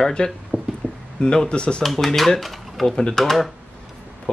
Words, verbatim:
Charge it. No disassembly needed. Open the door.